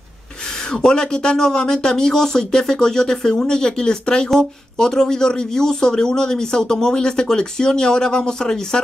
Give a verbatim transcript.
Hola, ¿qué tal nuevamente amigos? Soy Tefe Coyote F uno y aquí les traigo otro video review sobre uno de mis automóviles de colección y ahora vamos a revisar